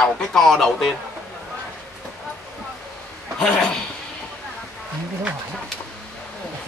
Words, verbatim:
vào cái co đầu tiên.